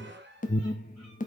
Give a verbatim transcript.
(no speech)